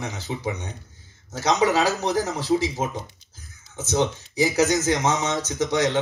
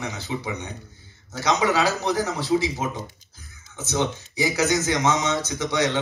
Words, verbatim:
நான் ஷூட் பண்ணேன். அந்த கம்பளை நடக்கும்போதே நம்ம ஷூட்டிங் போட்டோம். ஸோ என் கசின்ஸ், என் மாமா, சித்தப்பா எல்லாம்